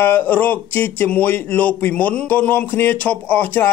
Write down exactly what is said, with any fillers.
โรคจีจมวยโลกปีมุนก็นอมคเนียชอบออกจา